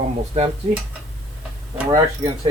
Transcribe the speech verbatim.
almost empty. And we're actually going to take